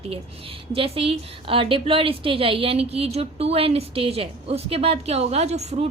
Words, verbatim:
है। जैसे ही diploid stage I यानी कि जो टू एन स्टेज है उसके बाद क्या होगा, जो फ्रूट